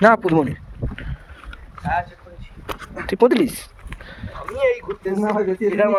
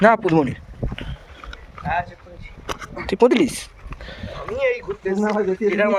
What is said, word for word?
না পুদমণি তুই পদলিস